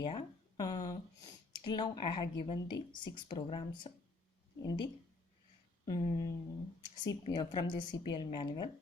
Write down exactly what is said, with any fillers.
Yeah. Uh, till now I have given the six programs in the um, C P, uh, from the C P L manual.